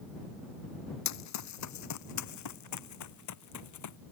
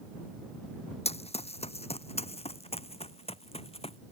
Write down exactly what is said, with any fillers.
(no speech)